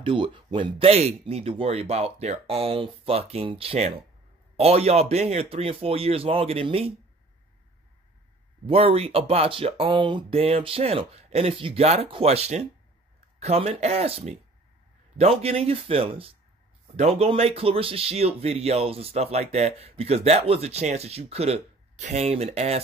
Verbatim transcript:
do it when they need to worry about their own fucking channel. All y'all been here three and four years longer than me. Worry about your own damn channel. And if you got a question, come and ask me. Don't get in your feelings. Don't go make Clarissa Shield videos and stuff like that, because that was a chance that you could have came and asked